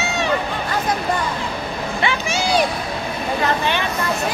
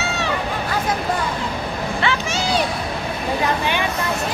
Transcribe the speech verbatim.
Asan ba? Lapit! Nagkakaya tayo.